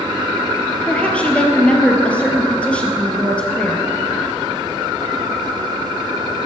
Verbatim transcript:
Perhaps she then remembered a certain petition from the Lord's Prayer.